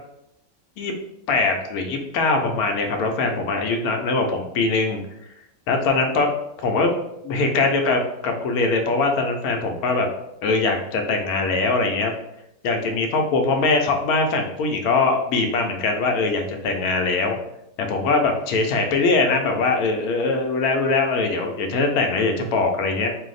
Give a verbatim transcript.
ยี่สิบแปดหรือยี่สิบเก้าประมาณเนี้ยครับแล้วแฟนผมอายุน้อยกว่าผมปีหนึ่งแล้วตอนนั้นก็ผมก็เหตุการณ์เดียวกับกับคุณเรนเลยเพราะว่าตอนนั้นแฟนผมก็แบบเอออยากจะแต่งงานแล้วอะไรเงี้ยอยากจะมีครอบครัวพ่อแม่เขาบ้านฝั่งผู้หญิงก็บีบมาเหมือนกันว่าเอออยากจะแต่งงานแล้วแต่ผมก็แบบเฉยๆไปเรื่อยนะแบบว่าเออเออรู้แล้วรู้แล้วเออเดี๋ยวเดี๋ยวฉันจะแต่งแล้วเดี๋ยวจะบอกอะไรเงี้ย